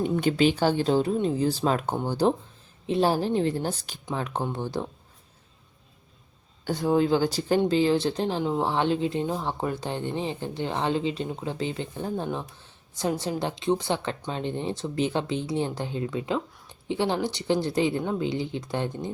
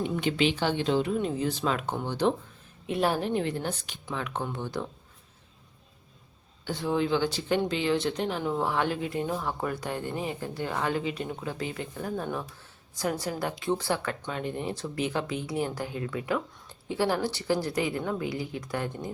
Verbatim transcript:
ನಿಮಗೆ ಬೇಕಾಗಿರೋರು ನೀವು ಯೂಸ್ ಮಾಡ್ಕೊಬೋದು, ಇಲ್ಲಾಂದರೆ ನೀವು ಇದನ್ನು ಸ್ಕಿಪ್ ಮಾಡ್ಕೊಬೋದು. ಸೊ ಇವಾಗ ಚಿಕನ್ ಬೇಯೋ ಜೊತೆ ನಾನು ಆಲೂಗೆಡ್ಡೆನೂ ಹಾಕ್ಕೊಳ್ತಾ ಇದ್ದೀನಿ, ಯಾಕಂದರೆ ಆಲೂಗೆಡ್ಡೆನೂ ಕೂಡ ಬೇಯಬೇಕಲ್ಲ. ನಾನು ಸಣ್ಣ ಸಣ್ಣದಾಗಿ ಕ್ಯೂಬ್ಸಾಗಿ ಕಟ್ ಮಾಡಿದ್ದೀನಿ, ಸೊ ಬೇಗ ಬೇಯಲಿ ಅಂತ ಹೇಳಿಬಿಟ್ಟು. ಈಗ ನಾನು ಚಿಕನ್ ಜೊತೆ ಇದನ್ನು ಬೇಯಲಿಕ್ಕೆ ಇಡ್ತಾಯಿದ್ದೀನಿ.